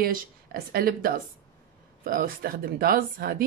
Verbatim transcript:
ايش؟ اسال بداز، فاستخدم داز هذه